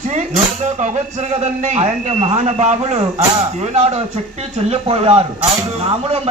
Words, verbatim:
అంటే మహానుభావులు ఏనాడో చెట్టి చెల్లిపోయారు. నాములో